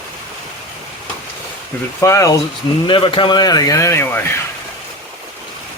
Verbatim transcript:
If it fails, it's never coming out again anyway.